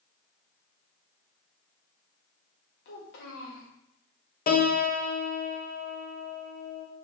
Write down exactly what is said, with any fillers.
Opa.